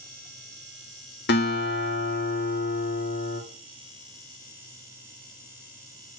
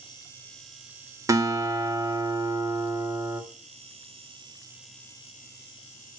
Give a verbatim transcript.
(no speech)